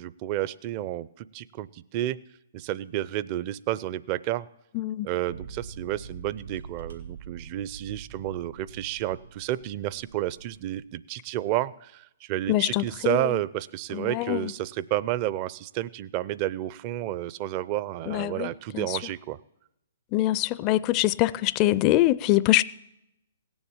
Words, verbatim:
Je pourrais acheter en plus petite quantité et ça libérerait de l'espace dans les placards. Mmh. Heu, donc ça, c'est ouais, c'est une bonne idée, quoi, heu, donc heu, je vais essayer justement de réfléchir à tout ça. Puis merci pour l'astuce des des petits tiroirs. Je vais aller Bah, je t'en checker ça, prie. heu, parce que c'est vrai que Ouais. ça serait pas mal d'avoir un système qui me permet d'aller au fond, heu, sans avoir à, Bah, voilà, à oui, tout bien sûr. déranger, quoi. Bien sûr. Bah, écoute, j'espère que je t'ai aidé et puis moi je